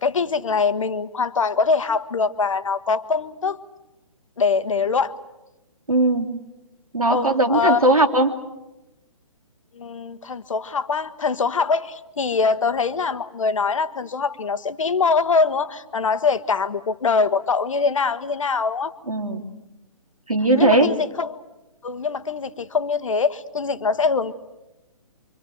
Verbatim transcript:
cái kinh dịch này mình hoàn toàn có thể học được và nó có công thức để để luận. Ừ. Nó ừ, có giống uh, thần số học không? Thần số học á, thần số học ấy thì tớ thấy là mọi người nói là thần số học thì nó sẽ vĩ mô hơn đúng không? Nó nói về cả một cuộc đời của cậu như thế nào như thế nào đúng không? Ừ. Hình như nhưng thế. Mà kinh dịch không, ừ, nhưng mà kinh dịch thì không như thế. Kinh dịch nó sẽ hướng